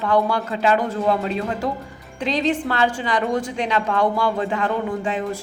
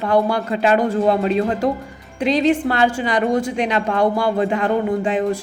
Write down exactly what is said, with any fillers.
ભાવમાં ઘટાડો જોવા મળ્યો હતો. ત્રેવીસ માર્ચના રોજ તેના ભાવમાં વધારો નોંધાયો છે.